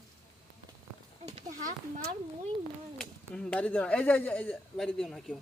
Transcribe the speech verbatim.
হাত মার মুই মার বাড়ি দাও এই যে এই যে বাড়ি দিও না কেউ